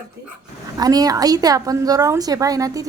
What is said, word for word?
आणि इथे आपण जो राऊंड शेप आहे ना ती